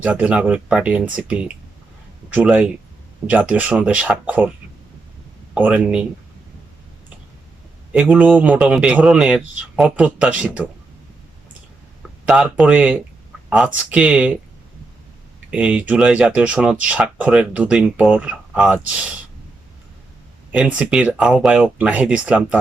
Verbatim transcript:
জাতীয় নাগরিক party NCP July জাতীয় সনদে স্বাক্ষর করেননি, এগুলো মোটামুটি ধরনের অপ্রত্যাশিত। তারপরে আজকে এই জুলাই জাতীয় সনদ স্বাক্ষরের দুদিন পর আজ এনসিপির আহ্বায়ক নাহিদ ইসলাম